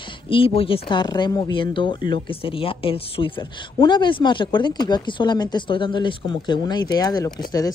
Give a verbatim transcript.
y voy a estar removiendo lo que sería el Swiffer. Una vez más, recuerden que yo aquí solamente estoy dándoles como que una idea de lo que ustedes